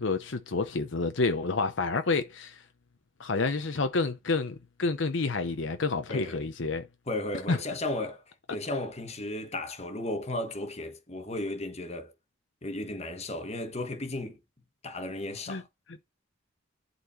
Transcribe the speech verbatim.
就是左撇子的队友的话，反而会好像就是说更更更更厉害一点，更好配合一些。会会会，像像我，对，像我平时打球，如果我碰到左撇子，我会有一点觉得有有点难受，因为左撇毕竟打的人也少。